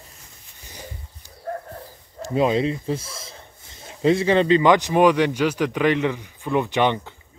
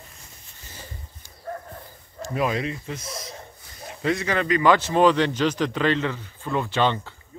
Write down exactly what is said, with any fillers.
Yeah, this, this is going to be much more than just a trailer full of junk.